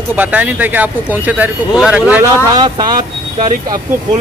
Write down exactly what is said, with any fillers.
आपको बताया नहीं था कि आपको कौन से तारीख को खुला रखना था? सात तारीख आपको खोल